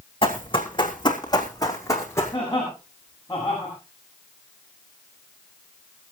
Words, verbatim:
(no speech)